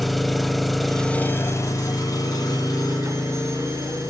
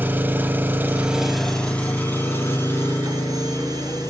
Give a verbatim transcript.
(no speech)